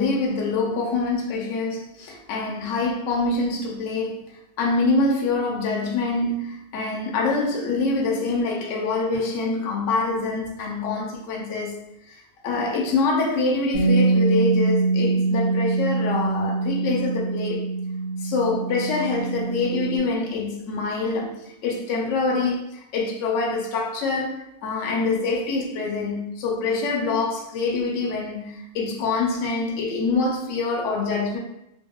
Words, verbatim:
with the low performance pressures and high permissions to play and minimal fear of judgment, and adults live with the same like evaluation comparisons and consequences. Uh, it's not the creativity fades with ages, it's that pressure uh, replaces the play. So pressure helps the creativity when it's mild, it's temporary, it provides the structure, uh, and the safety is present. So pressure blocks creativity when it's constant, it involves fear or judgment.